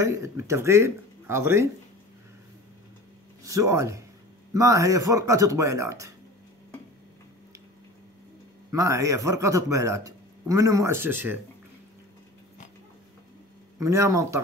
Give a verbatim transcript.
متفقين؟ حاضرين؟ سؤالي، ما هي فرقة طبيلات؟ ما هي فرقة طبيلات؟ ومن مؤسسها؟ من يا منطقة؟